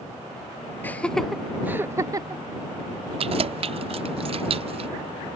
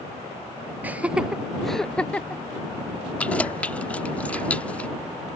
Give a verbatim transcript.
(no speech)